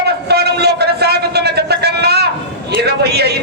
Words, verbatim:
స్థానంలో కొనసాగుతున్న జత కన్నా ఇరవై ఐదు